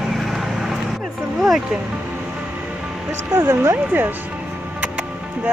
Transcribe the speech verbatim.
Собаки, ты что, за мной идешь?